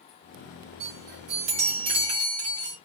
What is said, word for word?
(no speech)